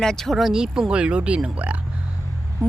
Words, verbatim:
나 저런 이쁜 걸 노리는 거야.